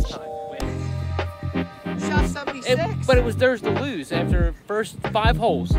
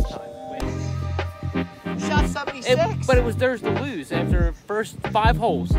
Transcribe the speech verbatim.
It, but it was theirs to lose after the first five holes.